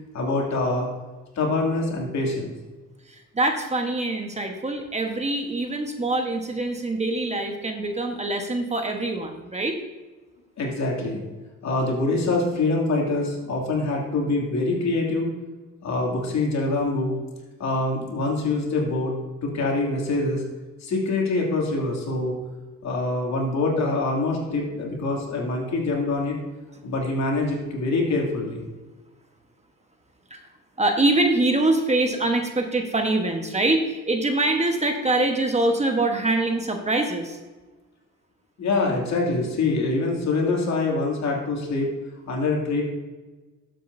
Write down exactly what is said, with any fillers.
about uh, stubbornness and patience. That's funny and insightful. Every, even small incidents in daily life can become a lesson for everyone, right? Exactly. Uh, the Odisha's freedom fighters often had to be very creative. Uh, Buxi Jagdambu um, once used a boat to carry messages secretly across rivers. So uh, one boat uh, almost tipped because a monkey jumped on it, but he managed it very carefully. Uh, even heroes face unexpected fun events, right? It reminds us that courage is also about handling surprises. Yeah, exactly. See, even Surendra Sai once had to sleep under a tree